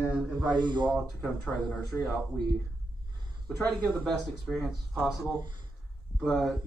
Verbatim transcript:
and inviting you all to come try the nursery out. We we try to give the best experience possible, but